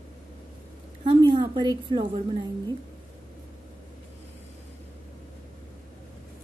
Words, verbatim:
हम यहाँ पर एक फ्लावर बनाएंगे।